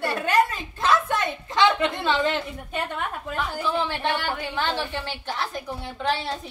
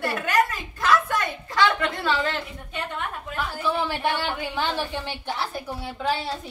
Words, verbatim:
terreno y casa y carro de una vez. Y no sé, te vas a por eso. ¿Cómo me están arrimando que me case con el Brian así?